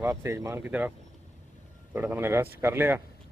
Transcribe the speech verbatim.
वापस यजमान की तरफ थोड़ा सा मैंने रेस्ट कर लिया,